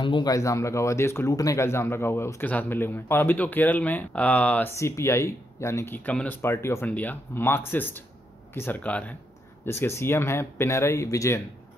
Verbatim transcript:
दंगों का इल्जाम लगा हुआ है, देश को लूटने का इल्जाम लगा हुआ है, उसके साथ मिले हुए हैं। और अभी तो केरल में सीपीआई यानी कि communist party of India, Marxist की सरकार है, जिसके सीएम हैं पिनरई विजयन।